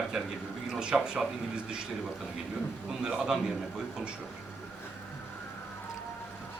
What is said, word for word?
geliyor. Bir gün o şapşal İngiliz Dışişleri Bakanı geliyor. Bunları adam yerine koyup konuşuyorlar.